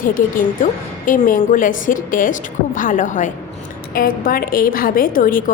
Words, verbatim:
থেকে কিন্তু এই ম্যাঙ্গো লাসির টেস্ট খুব ভালো হয়। একবার এইভাবে তৈরি